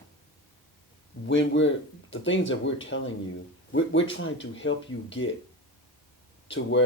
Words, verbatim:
when we're, the things that we're telling you, we're, we're trying to help you get to where